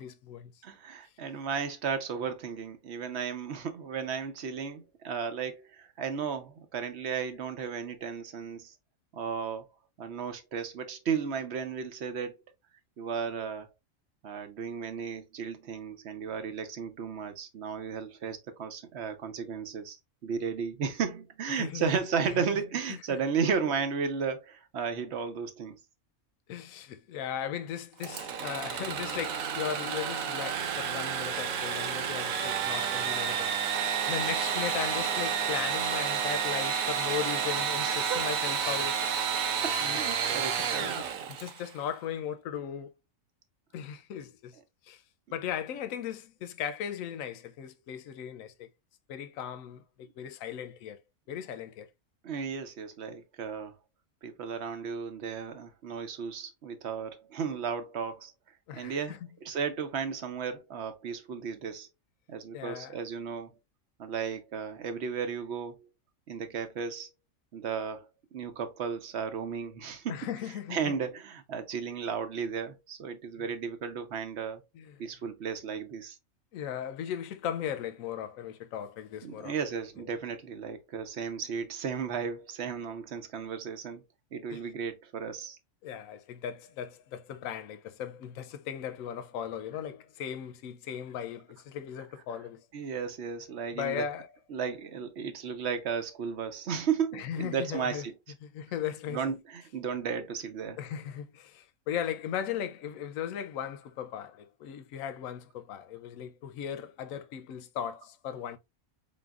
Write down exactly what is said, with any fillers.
these points. And mine starts overthinking. Even I'm when I'm chilling, uh, like I know currently I don't have any tensions or, or no stress, but still my brain will say that you are uh, uh, doing many chill things and you are relaxing too much. Now you will face the cons- uh, consequences. Be ready. So suddenly, suddenly your mind will uh, uh, hit all those things. Yeah, I mean this this uh, just like you're you're just relaxed at one minute of food and you're just like not any minute of the next minute I'm just like planning my entire life for no reason and stressing myself out. Mm, just just not knowing what to do. It's just but yeah, I think I think this this cafe is really nice. I think this place is really nice. Like it's very calm, like very silent here. Very silent here. Yes, yes, like uh, people around you, they have no issues with our loud talks. And yeah, it's rare to find somewhere uh, peaceful these days, as because Yeah. as you know, like uh, everywhere you go in the cafes, the new couples are roaming and uh, chilling loudly there. So it is very difficult to find a peaceful place like this. Yeah, we should we should come here like more often. We should talk like this more Yes, often. yes, definitely. Like uh, same seat, same vibe, same nonsense conversation. It will be great for us. Yeah, I think that's that's that's the brand. Like that's a that's the thing that we want to follow. You know, like same seat, same vibe. It's just like we just have to follow this. Yes, yes. Like But in the yeah, like uh, it's look like a school bus. That's my seat. that's my Don't don't dare to sit there. But yeah, like imagine like if, if there was like one superpower, like if you had one superpower, it was like to hear other people's thoughts for one.